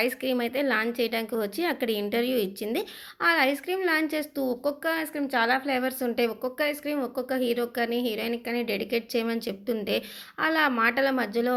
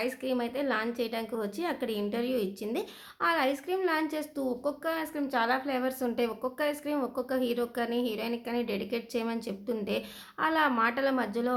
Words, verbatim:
Ice cream అయితే launch చేయడానికి వచ్చి అక్కడ ఇంటర్వ్యూ ఇచ్చింది. ఆ ఐస్ క్రీమ్ లాంచ్ చేస్తూ ఒక్కొక్క ఐస్ క్రీమ్ చాలా ఫ్లేవర్స్ ఉంటాయి, ఒక్కొక్క ఐస్ క్రీమ్ ఒక్కొక్క హీరోకి కానీ హీరోయిన్కి కానీ డెడికేట్ చేయమని చెప్తుంటే అలా మాటల మధ్యలో